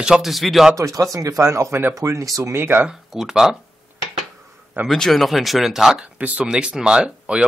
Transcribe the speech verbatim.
Ich hoffe, das Video hat euch trotzdem gefallen, auch wenn der Pull nicht so mega gut war. Dann wünsche ich euch noch einen schönen Tag. Bis zum nächsten Mal. Euer